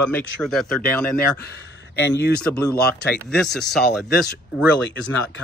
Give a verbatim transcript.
but make sure that they're down in there, and use the blue Loctite. This is solid. This really is not